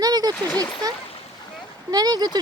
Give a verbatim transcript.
Nereye götüreceksin? Nereye götüreceksin?